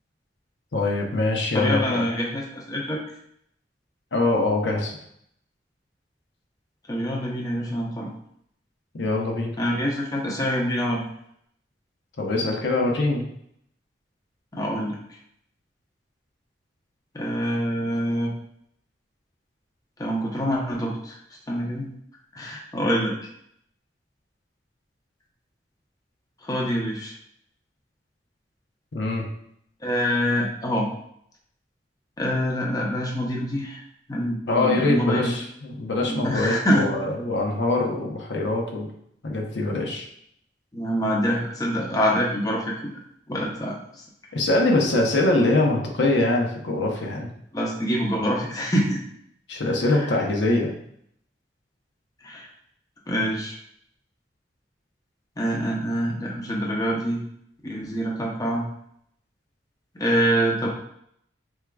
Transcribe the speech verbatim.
طيب ماشي يلا بينا. أنا جهزت أسئلتك. اه اه جاهز. طب يلا بينا يا باشا نطلع. يلا بينا. أنا جهزت شوية أسئلة جامدين أوي. طب اسأل كده وريني. أقول لك. أه... طب من كترهم أنا تهت، استنى كده. أقول لك. خد يا باشا. امم أه... أهو. أه... لا لا بلاش مضيق دي. اه يا ريت المضايق دي. بلاش بلاش موضوعات و... وأنهار وبحيرات والحاجات دي بلاش. يا عم أعديلك، هتصدق أعديلك الجغرافيا كلها ولا تزعل نفسك. اسألني بس أسئلة اللي هي منطقية يعني في الجغرافيا يعني. بس تجيب الجغرافيا. مش الأسئلة التعجيزية. ماشي. أه أه أه. لا مش الدرجات دي. جزيرة تقع. أه... طب